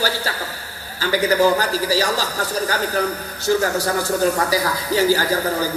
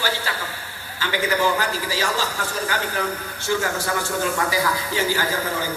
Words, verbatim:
aja cakep. Sampai kita bawa hati kita, ya Allah masukkan kami ke dalam surga bersama surat Al-Fatihah yang diajarkan oleh